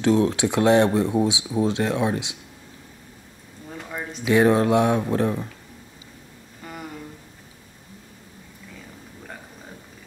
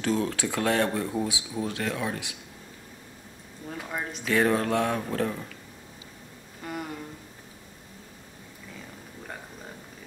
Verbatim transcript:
do to collab with? Who's who's that artist? What artist? Dead or alive, whatever.